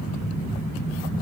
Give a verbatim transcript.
(no speech)